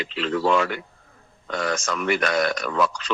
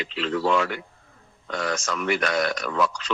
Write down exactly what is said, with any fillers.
ഒരുപാട് സംവിധാന വഖഫ്